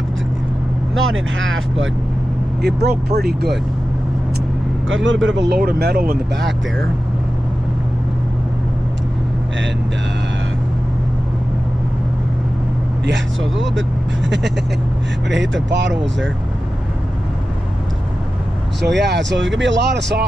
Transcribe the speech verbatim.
not in half, but it broke pretty good. Got a little bit of a load of metal in the back there. And, uh, yeah, so it's a little bit, when I hit the potholes there. So, yeah, so there's going to be a lot of soft.